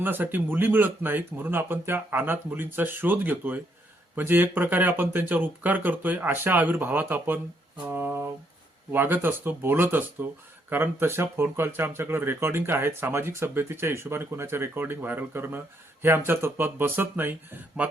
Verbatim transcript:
साठी मुली मिळत नाहीत म्हणून आपण त्या अनाथ मुलींचा शोध घेतोय, म्हणजे एक प्रकारे आपण त्यांच्यावर उपकार करतोय अशा आविर्भावात आपण वागत असतो, बोलत असतो. कारण तशा फोन कॉलच्या आमच्याकडे रेकॉर्डिंग आहेत. सामाजिक सभ्यतेच्या हिशोबाने कोणाच्या रेकॉर्डिंग व्हायरल करणं हे आमच्या तत्वात बसत नाही.